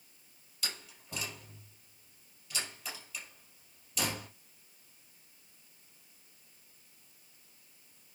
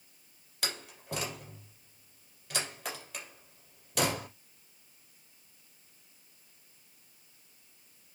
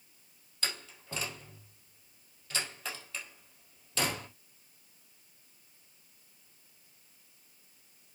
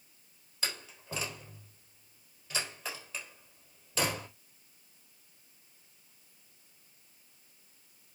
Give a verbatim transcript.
(no speech)